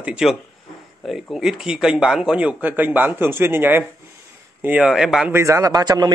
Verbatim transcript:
thị trường. Đấy, cũng ít khi kênh bán có nhiều kênh bán thường xuyên như nhà em. Thì uh, em bán với giá là ba trăm năm mươi